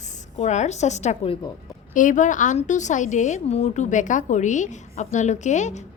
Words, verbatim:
কৰাৰ চেষ্টা কৰিব। এইবাৰ আনটো চাইডে মূৰটো বেকা কৰি আপোনালোকে